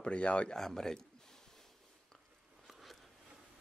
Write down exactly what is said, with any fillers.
ประโยชน์อเมริก